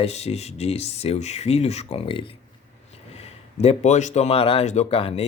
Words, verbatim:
de seus filhos com ele. Depois tomarás do carneiro